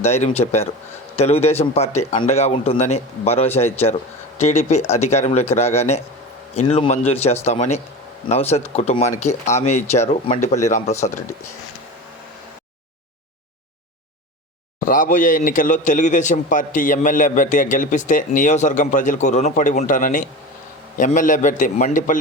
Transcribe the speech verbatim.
ధైర్యం చెప్పారు. తెలుగుదేశం పార్టీ అండగా ఉంటుందని భరోసా ఇచ్చారు. టీడీపీ అధికారంలోకి రాగానే ఇండ్లు మంజూరు చేస్తామని నౌషద్ కుటుంబానికి హామీ ఇచ్చారు మండిపల్లి రాంప్రసాద్ రెడ్డి. రాబోయే ఎన్నికల్లో తెలుగుదేశం పార్టీ ఎమ్మెల్యే అభ్యర్థిగా గెలిపిస్తే నియోజకవర్గం ప్రజలకు రుణపడి ఉంటానని ఎమ్మెల్యే అభ్యర్థి మండిపల్లి